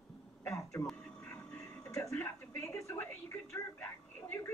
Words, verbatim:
After my... It doesn't have to be this way. You could turn back and you could